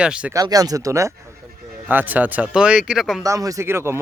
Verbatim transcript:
আসছে কালকে আনছেন তো না? আচ্ছা আচ্ছা, তো এই কিরকম দাম হয়েছে কিরকম?